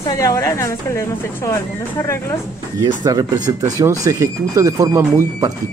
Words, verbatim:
Y ahora nada más que le hemos hecho algunos arreglos. Y esta representación se ejecuta de forma muy particular.